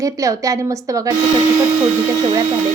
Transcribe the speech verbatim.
घेतल्या होत्या आणि मस्त बघा तिखट तिखट फोडणीच्या शेवळ्या झाल्या.